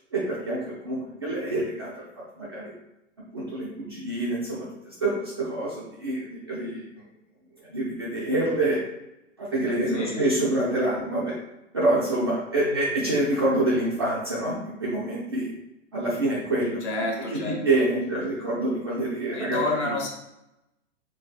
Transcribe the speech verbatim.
E perché anche comunque anche lei è legata al fatto magari appunto le cugine, insomma tutte queste cose di, di, di rivederle, a parte che le vedono spesso durante l'anno, vabbè, però insomma, e, e, e c'è il ricordo dell'infanzia, no? In quei momenti alla fine è quello, certo, che certo. ti viene il ricordo di quando eri ragazzo.